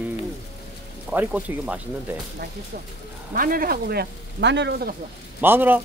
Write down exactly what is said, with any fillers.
음, 꽈리고추 이거 맛있는데. 맛있어. 마늘하고 왜? 마늘 어디 갔어? 마늘아?